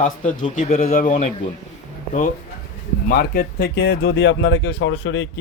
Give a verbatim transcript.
স্বাস্থ্যের ঝুঁকি বেড়ে যাবে অনেক গুণ। তো মার্কেট থেকে যদি আপনারা কেউ সরাসরি